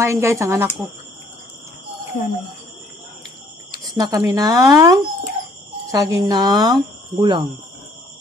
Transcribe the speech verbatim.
Kain guys, ang anak ko. Snack kami ng saging ng gulang.